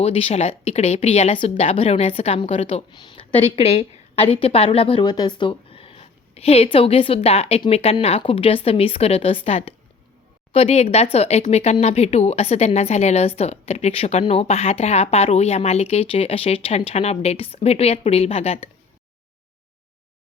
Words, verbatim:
दिशाला इकडे प्रियाला सुद्धा भरवण्याचं काम करतो. तर इकडे आदित्य पारूला भरवत असतो. हे चौघेसुद्धा एकमेकांना खूप जास्त मिस करत असतात. कधी एकदाच एकमेकांना भेटू असं त्यांना झालेलं असतं. तर प्रेक्षकांनो, पाहत रहा पारू या मालिकेचे असे छान छान अपडेट्स. भेटूयात पुढील भागात.